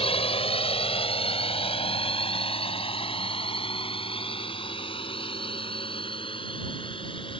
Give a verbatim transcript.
(no speech)